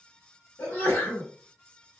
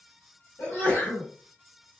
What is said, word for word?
(no speech)